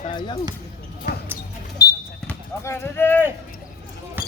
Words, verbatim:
Sayang. Okay, ready?